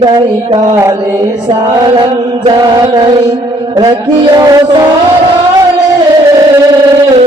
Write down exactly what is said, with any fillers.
কালে সালাম জানাই রাখিও।